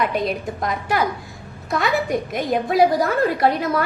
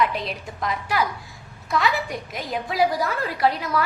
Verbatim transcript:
எடுத்து பார்த்தால் காலத்திற்கு எவ்வளவுதான் ஒரு கடினமான